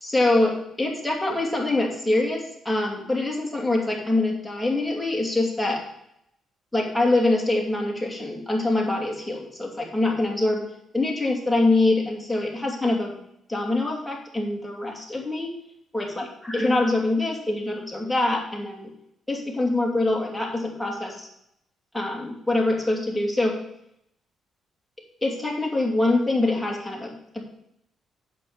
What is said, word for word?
So it's definitely something that's serious, um, but it isn't something where it's like, I'm gonna die immediately. It's just that, like, I live in a state of malnutrition until my body is healed. So it's like, I'm not gonna absorb the nutrients that I need. And so it has kind of a domino effect in the rest of me, where it's like, if you're not absorbing this, then you don't absorb that. And then this becomes more brittle, or that doesn't process um, whatever it's supposed to do. So it's technically one thing, but it has kind of a, a